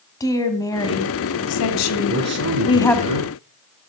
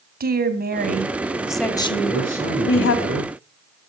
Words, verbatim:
"Dear Mary," said she, "we have